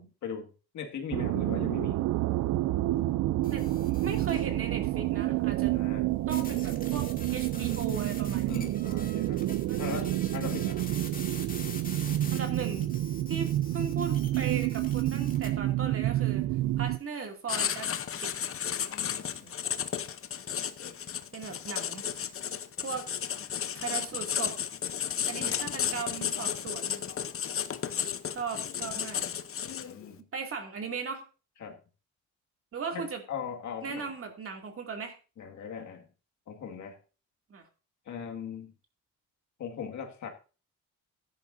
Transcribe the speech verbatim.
ไปดู Netflix มีไหมหรือว่ายังไม่มีเน็ตไม่เคยเห็นใน Netflix นะอาจจะต้องเป็นแบบพวก เอช บี โอ อะไรประมาณนี้อ่าอันดับหนึ่งอันดับหนึ่งที่เพิ่งพูดไปกับคุณตั้งแต่ตอนต้นเลยก็คือ Partner for Justice เป็นแบบหนังพวกคดีสูตรศพคดีฆาตกรรมสอบสวนชอบชอบมากไปฝั่งอนิเมะเนาะครับหรือว่าคุณจะเอาเอาแนะนำแบบหนังของคุณก่อนไหมหนังก็ได้อ่ะของผมนะอ่าอืมของผมอันดับสัก